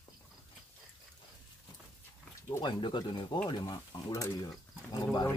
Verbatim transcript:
Kok yang dekat tuh nih kok dia mah ulah iya.